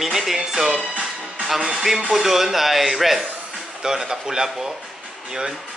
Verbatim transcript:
Community. So, ang theme po doon ay red. Ito, nakapula po. Yun.